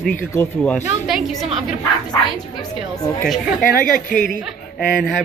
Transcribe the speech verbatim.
You could go through us. No, thank you so much. I'm gonna practice my interview skills. Okay. And I got Katie and have